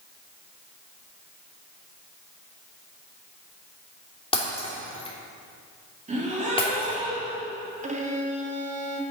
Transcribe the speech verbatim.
(no speech)